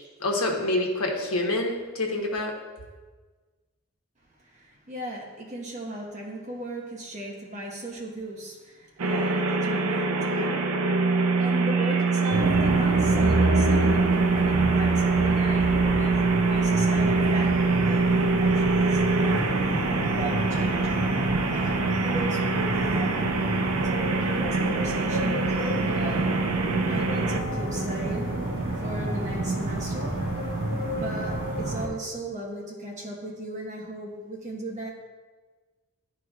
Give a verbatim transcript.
Also, maybe quite human to think about. Yeah, it can show how technical work is shaped by social views and determined time. And the work itself did not suddenly sound complex overnight with necessary factory technologies and rapid change. It was built thoughtfully, so it was conversation and maybe it's also studying for the next semester. But it's always so lovely to catch up with you, and I hope we can do that